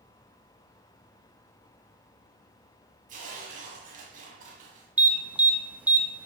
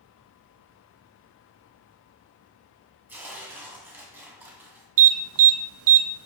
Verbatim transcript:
(no speech)